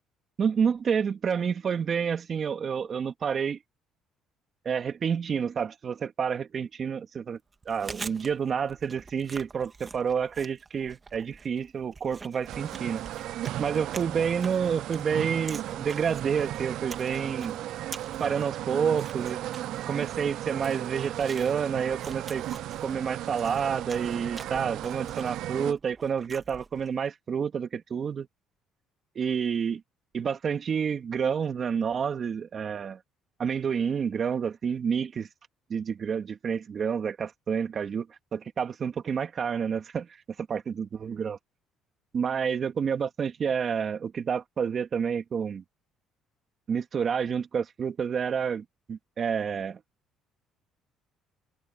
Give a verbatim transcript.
Não, não teve, pra mim foi bem assim, eu, eu, eu não parei é, repentino, sabe? Se você para repentino, se você, ah, um dia do nada você decide, pronto, você parou, eu acredito que é difícil, o corpo vai sentindo. Mas eu fui bem no, eu fui bem degradê, assim, eu fui bem parando aos poucos, e comecei a ser mais vegetariana, aí eu comecei a comer mais salada e tá, vamos adicionar fruta, aí quando eu vi eu tava comendo mais fruta do que tudo, e, e bastante grãos, né, nozes, é, amendoim, grãos assim, mix de, de grã- diferentes grãos, é castanha, caju, só que acaba sendo um pouquinho mais carne né, nessa, nessa parte do- dos grãos. Mas eu comia bastante, é, o que dá para fazer também com misturar junto com as frutas era